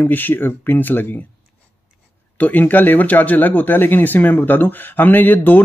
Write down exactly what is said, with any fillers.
की पिन्स लगी हैं, तो इनका लेबर चार्ज अलग होता है। लेकिन इसी में मैं बता दूं, हमने ये दो